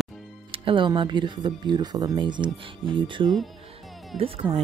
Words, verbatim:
Hello, my beautiful, beautiful, amazing YouTube. This client